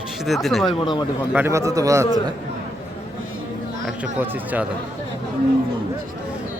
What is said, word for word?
শীতের দিনে মোটামুটি বাড়ি পাতা তো বোঝা যাচ্ছে না। একশো পঁচিশ চা দাম।